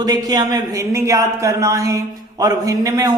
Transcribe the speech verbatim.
तो देखिए हमें भिन्न ज्ञात करना है और भिन्न में